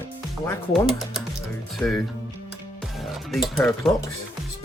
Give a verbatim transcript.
black one. Go to uh, these pair of clocks.